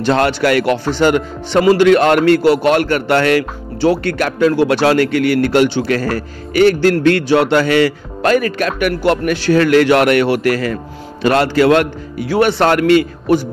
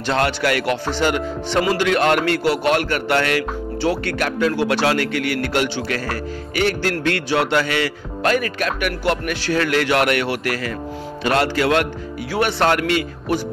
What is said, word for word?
जहाज का एक ऑफिसर समुद्री आर्मी को कॉल करता है जो कि कैप्टन को बचाने के लिए निकल चुके हैं। एक दिन बीत जाता है, पायरेट कैप्टन को अपने शहर ले जा रहे होते हैं। रात के वक्त यूएस आर्मी उस